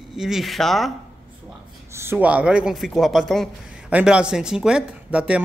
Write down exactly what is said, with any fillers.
e lixar suave. Suave. Olha como ficou, rapaz. Então, a embreagem cento e cinquenta da T M.